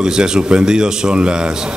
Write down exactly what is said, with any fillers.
Lo que se ha suspendido son las